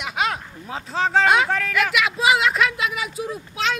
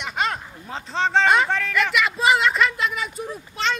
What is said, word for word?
हां माथा गरम करी एकटा बौ एखन तक न चुरू पानी